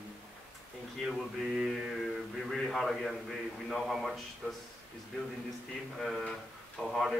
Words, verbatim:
in Kiel will be be really hard again. We we know how much this is built in this team, uh, how hard.